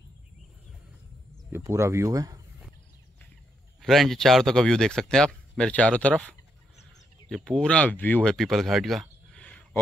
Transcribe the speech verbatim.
ये पूरा व्यू है फ्रेंड्स। चारों तरफ का व्यू देख सकते हैं आप मेरे चारों तरफ। ये पूरा व्यू है पीपल घाट का।